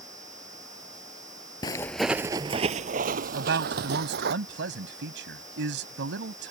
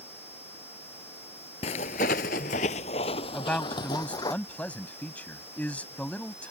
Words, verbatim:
About the most unpleasant feature is the little